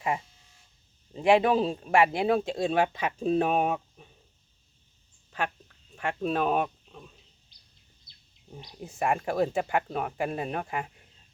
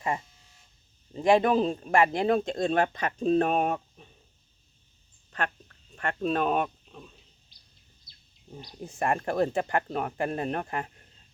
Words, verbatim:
ค่ะยายน้องบ้านยายน้องจะเอื่นว่าผักนอกผักผักนอกอีสานเขาเอื่นจะผักนอกกันเลยเนาะค่ะ